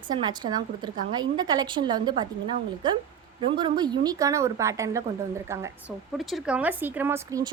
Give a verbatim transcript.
Mix and மேட்ச்சில் தான் கொடுத்துருக்காங்க. இந்த கலெக்ஷனில் வந்து பார்த்திங்கன்னா உங்களுக்கு ரொம்ப ரொம்ப யூனிக்கான ஒரு பேட்டர்னில் கொண்டு வந்திருக்காங்க. ஸோ பிடிச்சிருக்கவங்க சீக்கிரமாக ஸ்க்ரீன்ஷாட்